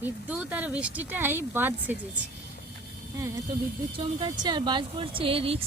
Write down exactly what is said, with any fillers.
বিদ্যুৎ আর বৃষ্টিটাই বাদ সেজেছে। হ্যাঁ, এত বিদ্যুৎ চমকাচ্ছে আর বাজ পড়ছে, রিক্স